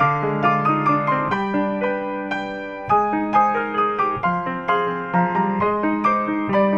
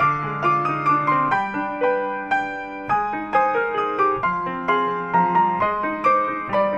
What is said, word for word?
(no speech)